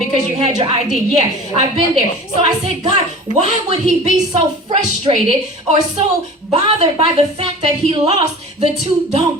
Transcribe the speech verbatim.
because you had your I D. Yeah, I've been there. So I said, God, why would he be so frustrated or so bothered by the fact that he lost the two donkeys?